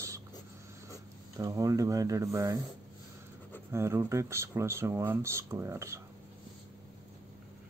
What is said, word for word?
the whole divided by uh, root x plus one square.